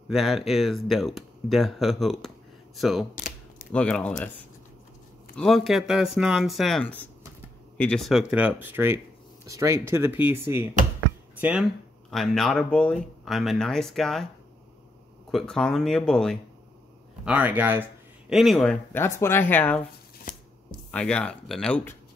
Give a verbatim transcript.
That is dope. Dope. So, look at all this. Look at this nonsense. He just hooked it up straight, straight to the P C. Tim, I'm not a bully. I'm a nice guy. Quit calling me a bully. Alright, guys. Anyway, that's what I have. I got the note.